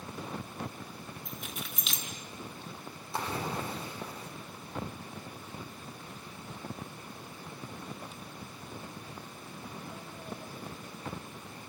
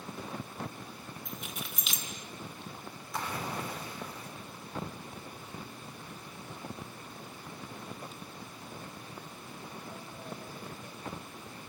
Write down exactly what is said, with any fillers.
(no speech)